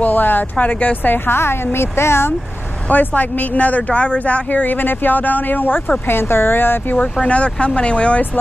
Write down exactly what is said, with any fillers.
We'll uh, try to go say hi and meet them. Always like meeting other drivers out here, even if y'all don't even work for Panther. Uh, if you work for another company, we always love